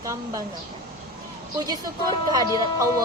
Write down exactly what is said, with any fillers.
Kambangga. Puji syukur kehadirat Allah